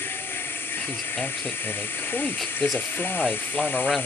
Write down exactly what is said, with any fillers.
She's actually in a creek. There's a fly flying around